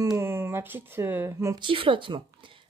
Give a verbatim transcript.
mon, ma petite, euh, mon petit flottement.